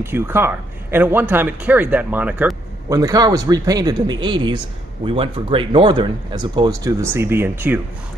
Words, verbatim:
Q car, and at one time it carried that moniker. When the car was repainted in the eighties, we went for Great Northern as opposed to the C B and Q.